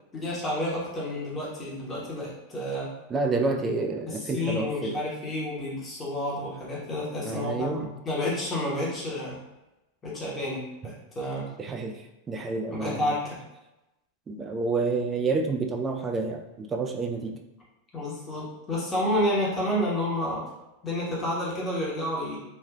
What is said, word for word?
الدنيا شعبية أكتر من دلوقتي، دلوقتي بقت آه، لا دلوقتي في الصين ومش انحراف. عارف إيه وبيدسوا بعض وحاجات كده، تحس الموضوع ايوه ما بقتش ما بقتش ما بقتش أغاني، بقت آه، دي حقيقة دي حقيقة بقت ما عركة. ويا ريتهم بيطلعوا حاجة، يعني ما بيطلعوش أي نتيجة. بالظبط، بس عموما يعني أتمنى إن هما الدنيا تتعدل كده ويرجعوا